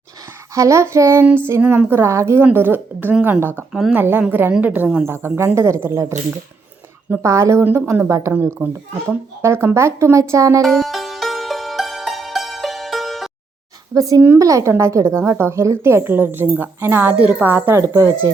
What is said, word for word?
Hello friends, ഇന്ന് നമുക്ക് റാഗി കൊണ്ടൊരു ഡ്രിങ്ക് ഉണ്ടാക്കാം. ഒന്നല്ല, നമുക്ക് രണ്ട് ഡ്രിങ്ക് ഉണ്ടാക്കാം, രണ്ട് തരത്തിലുള്ള ഡ്രിങ്ക്, ഒന്ന് പാല് കൊണ്ടും ഒന്ന് ബട്ടർ മിൽക്ക് കൊണ്ടും. അപ്പം welcome back to my channel. അപ്പോൾ സിമ്പിളായിട്ട് ഉണ്ടാക്കിയെടുക്കാം കേട്ടോ, ഹെൽത്തി ആയിട്ടുള്ളൊരു ഡ്രിങ്കാണ്. അതിന് ആദ്യം ഒരു പാത്രം അടുപ്പ് വെച്ച്